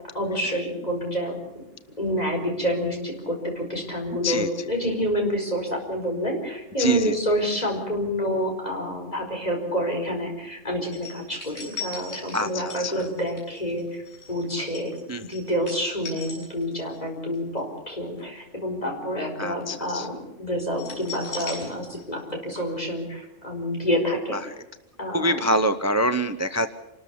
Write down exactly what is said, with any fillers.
অবশ্যই বলব যে ন্যায় বিচার নিশ্চিত করতে জি, প্রতিষ্ঠানগুলোর জি। এই যে হিউমেন রিসোর্স আপনি বললেন, জি, হিউমেন জি। রিসোর্স সম্পূর্ণ আ ভাবে হেল্প করে এখানে আমি যেখানে কাজ করি। তারা সম্পূর্ণ আচ্ছা, আচ্ছা। ব্যাপারগুলো দেখে, বুঝে, হুম। ডিটেইলস শুনে দুই জায়গার দুই পক্ষে এবং তারপরে একটা আচ্ছা, আ আচ্ছা। রেজাল্ট কিংবা একটা আ আপনাকে সলিউশন আম দিয়ে থাকে। রাইট। আ খুবই ভালো। কারণ দেখা